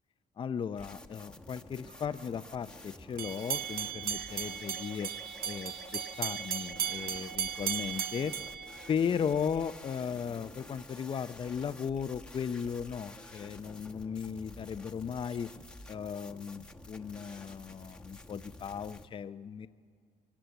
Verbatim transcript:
Allora, uhm, qualche risparmio da parte ce l'ho, che mi permetterebbe di, ehm, spostarmi eventualmente, però, uhm, per quanto riguarda il lavoro quello no, cioè non non mi darebbero mai, uhm, un un po' di pau ceh un me